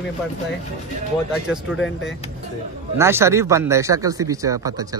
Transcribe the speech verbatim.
में पढ़ता है, बहुत अच्छा स्टूडेंट है ना। शरीफ बंदा है, शक्ल से भी पता चल